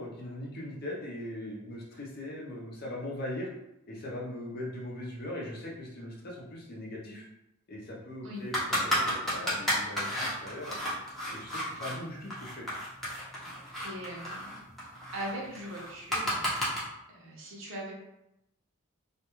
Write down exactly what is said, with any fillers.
Qui n'ont ni queue ni tête et me stresser, me ça va m'envahir et ça va me mettre de mauvaise humeur et je sais que c'est le stress en plus c'est négatif et ça peut Oui. créer et je sais que c'est pas bon du tout ce que je fais. Et heu, avec du recul, heu, si tu avais